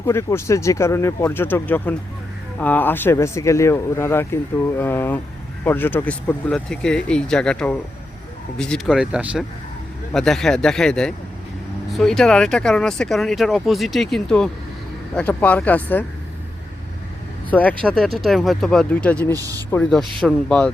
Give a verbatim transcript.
করে করছে, যে কারণে পর্যটক যখন আসে বেসিক্যালি ওনারা কিন্তু পর্যটক স্পটগুলো থেকে এই জায়গাটাও ভিজিট করাইতে আসে বা দেখায় দেখায় দেয়। সো এটার আরেকটা কারণ আছে, কারণ এটার অপোজিটেই কিন্তু একটা পার্ক আছে। সো একসাথে এট এ টাইম হয়তো বা দুইটা জিনিস পরিদর্শন বা